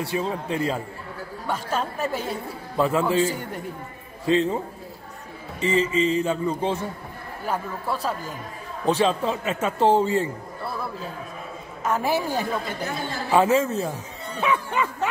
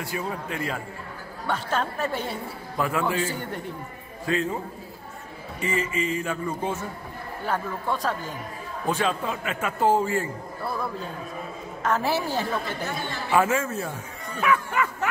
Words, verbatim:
Arterial. Bastante bien. Bastante bien. Sí, ¿no? ¿Y, ¿Y la glucosa? La glucosa bien. O sea, está, está todo bien. Todo bien. Anemia es lo que tengo. ¿Anemia?